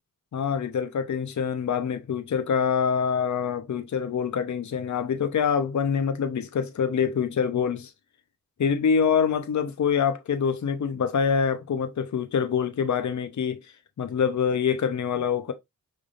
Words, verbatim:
हाँ, रिजल्ट का टेंशन, बाद में फ्यूचर का, फ्यूचर गोल का टेंशन। अभी तो क्या अपन ने मतलब डिस्कस कर लिए फ्यूचर गोल्स, फिर भी और मतलब कोई आपके दोस्त ने कुछ बताया है आपको मतलब फ्यूचर गोल के बारे में कि मतलब ये करने वाला हो?